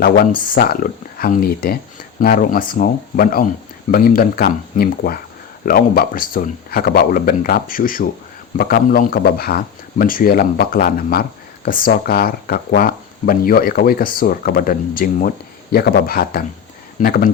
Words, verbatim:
lawan salud hang ni te ngaro ngasngo ban ong bangim dan kam ngim kwa long ba person hakaba ulaben rap shu shu bakam long kababha ban shuyalam bakla namar ka sokar ka kwa ban yo yakawai kasur kabadan jingmut yakababhatam nakaban